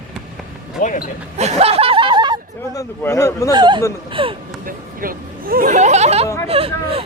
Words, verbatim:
뭐하냐 쟤? 문 닫는 거야. 문 닫는다 문 닫는다. 이런.